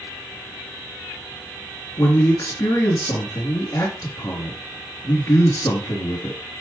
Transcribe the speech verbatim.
When we experience something, we act upon it. We do something with it.